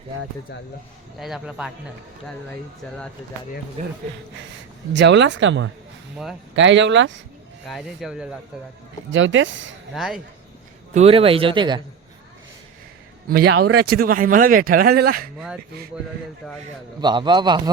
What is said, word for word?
चाललो काय आपला पार्टनर चाल भाई चला आता जा रहे हैं घर पे. जेवलास का मग? मग काय जेवलास? काय नाही जेवलेलं आता. जेवतेस? नाही. तू रे भाई जेवते का? म्हणजे आवराची तू भाई मला भेटायला आलेला. मग तू बोलवलेलं तर आलो. बाबा बाबा